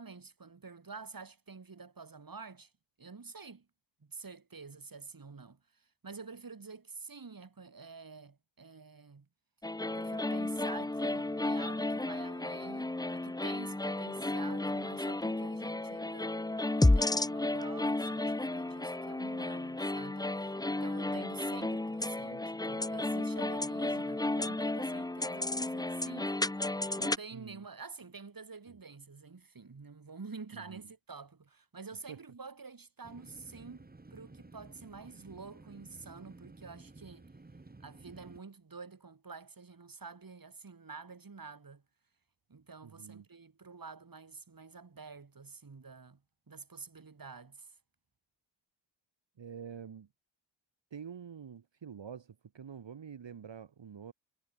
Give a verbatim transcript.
realmente, quando me perguntou, ah, você acha que tem vida após a morte? Eu não sei de certeza se é sim ou não. Mas eu prefiro dizer que sim, é, co- é, é- eu prefiro pensar que é algo que vai além e que tem esse potencial, que não é só porque a gente ainda não tem nenhuma prova científica disso que é um não, sabe? Então eu tento sempre pro sim, tipo, existe alienígena, com toda certeza, eu vou dizer sim. Não tem nenhuma. Assim, tem muitas evidências, enfim, não vamos entrar Uhum. nesse tópico. Mas eu sempre vou acreditar no sim pro que pode ser mais louco e insano, porque eu acho que a vida é muito doida e complexa, a gente não sabe, assim, nada de nada. Então eu vou Uhum. sempre ir pro lado mais, mais aberto, assim, da, das possibilidades. Tem um filósofo que eu não vou me lembrar o nome.